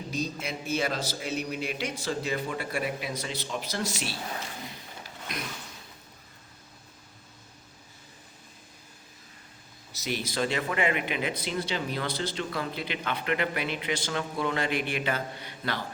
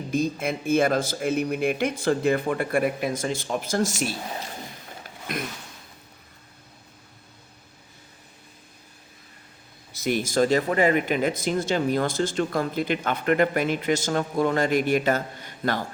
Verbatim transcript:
D and E are also eliminated. So therefore the correct answer is option C. C. So therefore I have written that since the meiosis two completed after the penetration of corona radiata, now